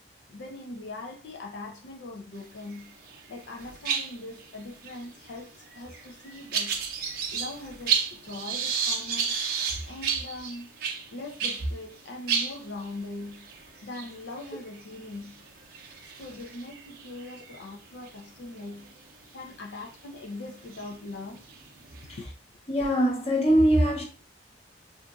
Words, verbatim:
when in reality attachment was broken. Like understanding this a difference helps us to see that love has a joy is calmer and um, less desperate and more grounded than love has a feeling. So this makes me curious to ask you a question like, can attachment exist without love? Yeah, certainly you have